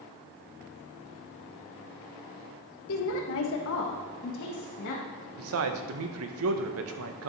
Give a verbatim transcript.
He's not nice at all and takes snuff. Besides, Dmitri Fyodorovich might come.